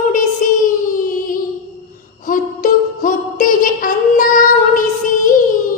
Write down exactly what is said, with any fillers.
ಉಡಿಸಿ ಹೊತ್ತು ಹೊತ್ತಿಗೆ ಅನ್ನ ಉಣಿಸಿ